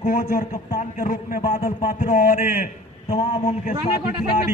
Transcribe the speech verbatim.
coach और कप्तान के रूप में बादल पात्रा और तमाम उनके साथी खिलाड़ी